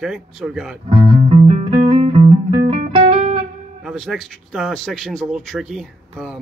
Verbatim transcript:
Okay, so we've got... Now this next uh, section is a little tricky. Um,